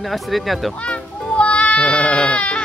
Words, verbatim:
Astridnya tuh. Wah.